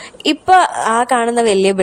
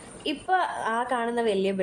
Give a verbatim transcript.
ഇപ്പൊ ആ കാണുന്ന വലിയ